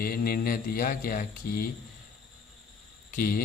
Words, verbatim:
निर्णय दिया गया कि कि